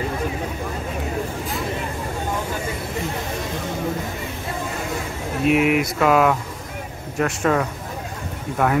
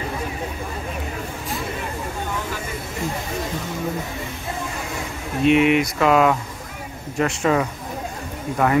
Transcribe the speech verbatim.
ये इसका जस्ट दाहिने